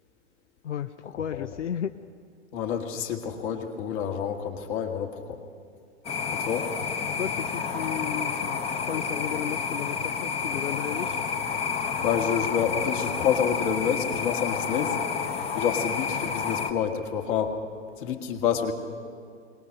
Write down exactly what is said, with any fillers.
Ouais, pourquoi, je sais. Voilà, tu sais pourquoi, du coup, l'argent compte fois, et voilà pourquoi. Et toi? Toi, c'est qui tu, tu prends le cerveau d'Elon Musk dans une personne qui deviendrait riche? Bah, je, je, leur- en fait, je prends le cerveau d'Elon Musk, je lance un business, et genre, c'est lui qui fait le business plan et tout, tu vois. Enfin, c'est lui qui va sur les